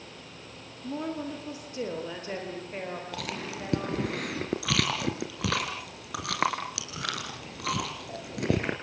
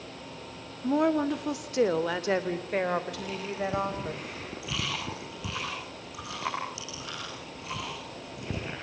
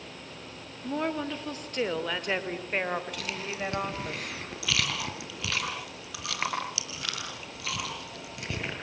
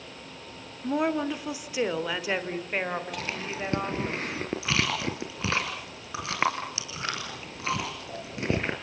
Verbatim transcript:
More wonderful still at every fair opportunity that offers.